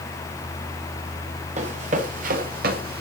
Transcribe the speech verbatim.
(no speech)